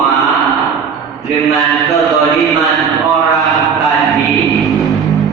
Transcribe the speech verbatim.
dengan kezaliman orang tadi